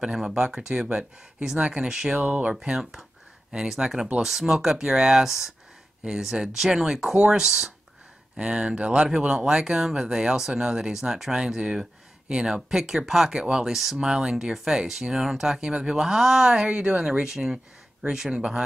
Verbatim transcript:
him a buck or two, but he's not going to shill or pimp, and he's not going to blow smoke up your ass. He's uh, generally coarse, and a lot of people don't like him, but they also know that he's not trying to, you know, pick your pocket while he's smiling to your face. You know what I'm talking about? The people, hi, how are you doing? They're reaching, reaching behind.